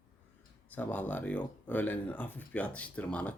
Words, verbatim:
Sabahları yok. Öğlenin hafif bir atıştırmalık.